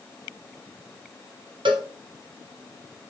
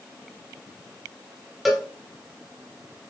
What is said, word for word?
(no speech)